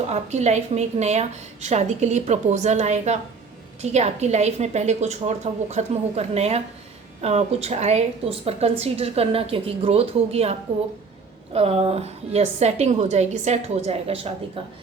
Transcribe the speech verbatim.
तो आपकी लाइफ में एक नया शादी के लिए प्रपोज़ल आएगा, ठीक है। आपकी लाइफ में पहले कुछ और था, वो ख़त्म होकर नया आ, कुछ आए तो उस पर कंसीडर करना, क्योंकि ग्रोथ होगी आपको, आ, या सेटिंग हो जाएगी, सेट हो जाएगा शादी का।